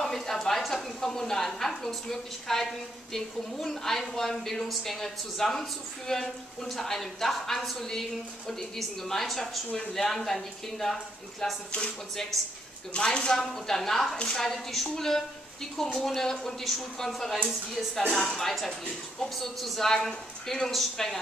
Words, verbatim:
mit erweiterten kommunalen Handlungsmöglichkeiten den Kommunen einräumen, Bildungsgänge zusammenzuführen, unter einem Dach anzulegen und in diesen Gemeinschaftsschulen lernen dann die Kinder in Klassen fünf und sechs gemeinsam und danach entscheidet die Schule, die Kommune und die Schulkonferenz, wie es danach weitergeht. Ob sozusagen Bildungsstränge